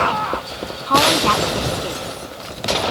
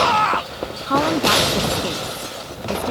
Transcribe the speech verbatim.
Calling back to space.